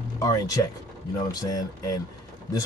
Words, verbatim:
are in check. You know what I'm saying? And this